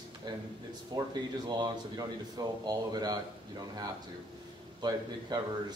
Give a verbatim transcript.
And it's four pages long, so if you don't need to fill all of it out, you don't have to. But it covers